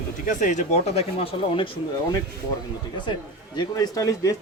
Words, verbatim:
ঠিক আছে, এই যে বড়টা দেখেন মাশাআল্লাহ অনেক সুন্দর, অনেক বড় কিন্তু, ঠিক আছে। যে কোনো স্টাইলিশ ড্রেস